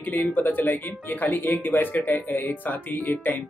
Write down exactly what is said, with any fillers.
के लिए भी पता चला है कि ये खाली एक डिवाइस के एक साथ ही एक टाइम